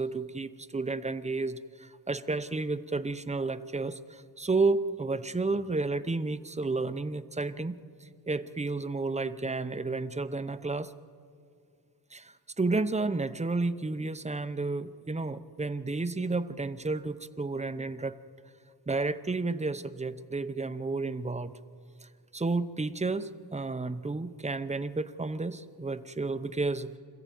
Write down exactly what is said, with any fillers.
to keep student engaged, especially with traditional lectures. So virtual reality makes learning exciting. It feels more like an adventure than a class. Students are naturally curious, and uh, you know, when they see the potential to explore and interact directly with their subjects, they become more involved. So teachers uh, too can benefit from this virtual because